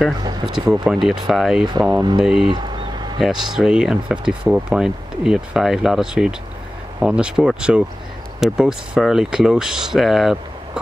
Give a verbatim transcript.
fifty-four point eight five on the S three and fifty-four point eight five latitude on the Sport, so they're both fairly close. Uh,